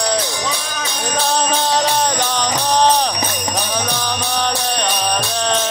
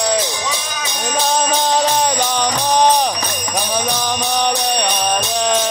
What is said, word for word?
Rama Rama Rama Rama Rama